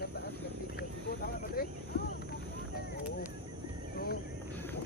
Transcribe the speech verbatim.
Taas, gabi. Siguro, tama ba, Dre? Oo. So,